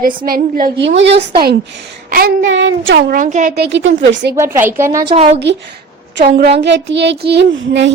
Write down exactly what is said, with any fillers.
Embarrassment लगी मुझे उस टाइम। एंड देन चोंगरोंग कहते हैं कि तुम फिर से एक बार ट्राई करना चाहोगी। चोंगरोंग कहती है कि नहीं